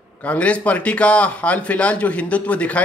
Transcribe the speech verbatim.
Congress party का हाल फिलहाल जो हिंदुत्व दिखाई